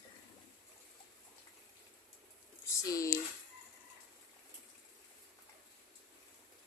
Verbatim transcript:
si